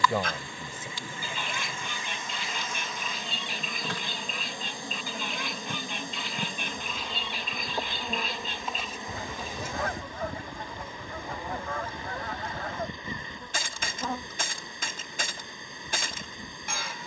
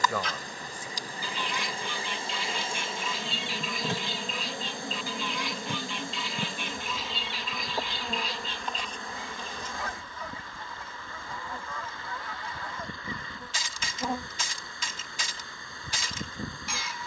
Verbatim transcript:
gone in a second.